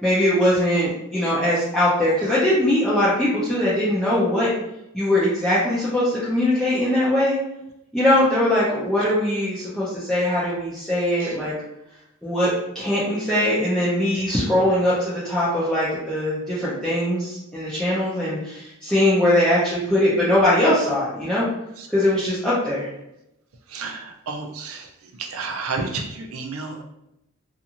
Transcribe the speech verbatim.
Maybe it wasn't, you know, as out there, 'cause I did meet a lot of people too that didn't know what you were exactly supposed to communicate in that way. You know, they were like, "What are we supposed to say? How do we say it? Like, what can't we say?" And then me scrolling up to the top of like the different things in the channels and seeing where they actually put it, but nobody else saw it, you know, because it was just up there. Oh, h how do you check your email?